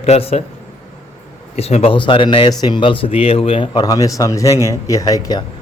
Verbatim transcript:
Characters है, इसमें बहुत सारे नए सिंबल्स दिए हुए हैं और हमें समझेंगे ये है क्या।